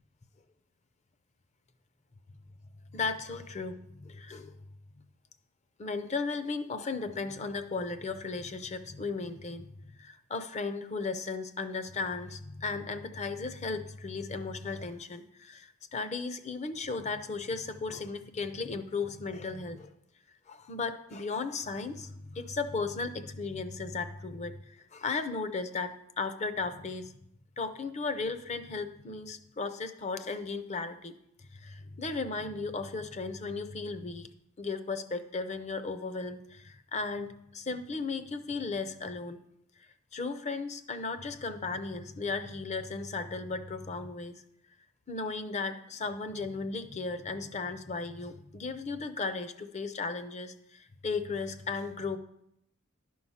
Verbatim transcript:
That's so true. Mental well being often depends on the quality of relationships we maintain. A friend who listens, understands, and empathizes helps release emotional tension. Studies even show that social support significantly improves mental health. But beyond science, it's the personal experiences that prove it. I have noticed that after tough days, talking to a real friend helps me process thoughts and gain clarity. They remind you of your strengths when you feel weak, give perspective when you're overwhelmed, and simply make you feel less alone. True friends are not just companions, they are healers in subtle but profound ways. Knowing that someone genuinely cares and stands by you gives you the courage to face challenges, take risks, and grow.